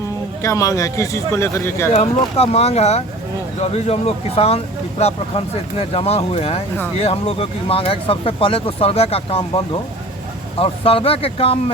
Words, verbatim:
क्या मांग है, किस चीज़ को लेकर के क्या है? हम लोग का मांग है जो अभी जो हम लोग किसान पिपरा प्रखंड से इतने जमा हुए हैं, हाँ। ये हम लोगों की मांग है कि सबसे पहले तो सर्वे का काम बंद हो और सर्वे के काम में